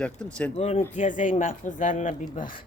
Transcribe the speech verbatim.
Sen... Onun teyzenin mahfuzlarına bir bak.